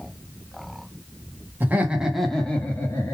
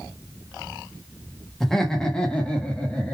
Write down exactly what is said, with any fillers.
(no speech)